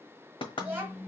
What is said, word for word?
Yep.